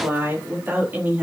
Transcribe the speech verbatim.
fly without any